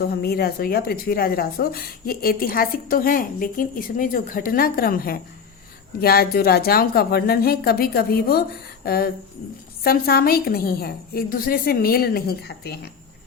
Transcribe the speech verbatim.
तो हमीर रासो या पृथ्वीराज रासो ये ऐतिहासिक तो हैं, लेकिन इसमें जो घटनाक्रम है या जो राजाओं का वर्णन है कभी कभी वो समसामयिक नहीं है, एक दूसरे से मेल नहीं खाते हैं।